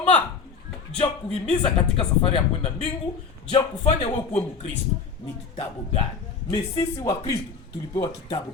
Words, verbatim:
juu ya kuhimiza katika safari ya kwenda mbingu, juu ya kufanya wewe kuwe Mkristo. Ni kitabu gani? Mesisi wa Kristo tulipewa kitabu